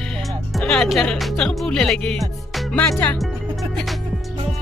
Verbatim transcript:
Tsaka tsaka bula lagi. Mata.